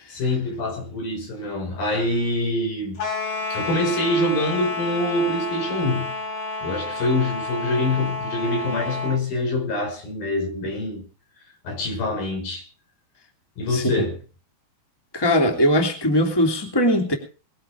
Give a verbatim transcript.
Sempre passa por isso, meu. Aí eu comecei jogando com o PlayStation um. Eu acho que foi o, foi o videogame que eu, videogame que eu mais comecei a jogar assim mesmo, bem ativamente. E Sim. você? Cara, eu acho que o meu foi o Super Nintendo.